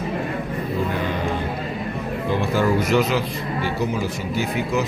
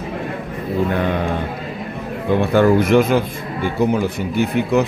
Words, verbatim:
Una, podemos estar orgullosos de cómo los científicos